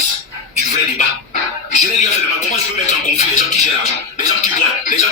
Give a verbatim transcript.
du vrai débat. Je n'ai rien fait de mal. Comment je peux mettre en conflit les gens qui gèrent l'argent, les gens qui boivent, les gens